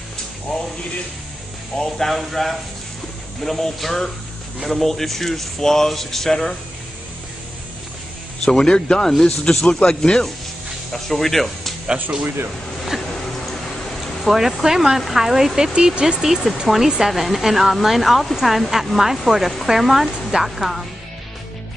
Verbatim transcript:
all heated, all downdraft, minimal dirt, minimal issues, flaws, et cetera. So when they're done, this will just look like new. That's what we do. That's what we do. Ford of Clermont, Highway fifty, just east of twenty-seven, and online all the time at my ford of clermont dot com.